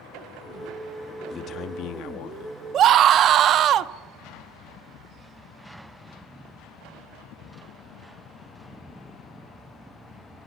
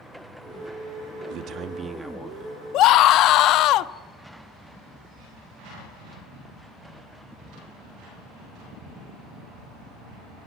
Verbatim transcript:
For the time being, I won't.